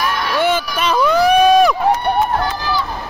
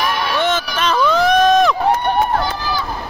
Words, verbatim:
Oh, tahu!